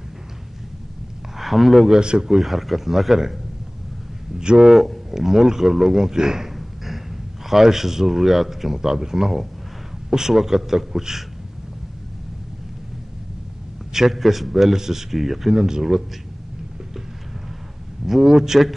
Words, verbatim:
हम लोग ऐसे कोई हरकत न करें जो मुल्क और लोगों के ख्वाहिश ज़रूरियात के मुताबिक न हो। उस वक़्त तक कुछ चेक बैलेंसेस की यकीनन ज़रूरत थी। वो चेक